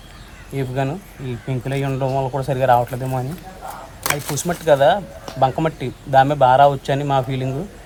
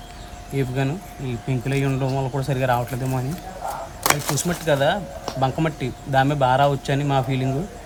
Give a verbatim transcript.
ఏపుగాను ఈ పెంకులు అవి ఉండడం వల్ల కూడా సరిగా రావట్లేదేమో అని. అది పుసిమట్టి కదా, బంకమట్టి, దాని మీద బాగా రావచ్చు అని మా ఫీలింగు.